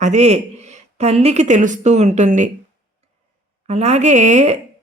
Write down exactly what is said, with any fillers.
అదే తల్లికి తెలుస్తూ ఉంటుంది. అలాగే